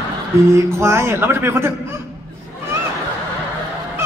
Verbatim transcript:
be quiet แล้วมันจะมีคนที่